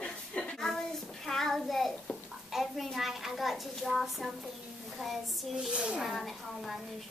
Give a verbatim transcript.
I was proud that every night I got to draw something because usually when I'm at home I'm usually